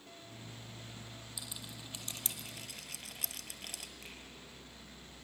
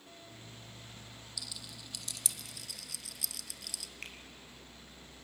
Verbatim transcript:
(no speech)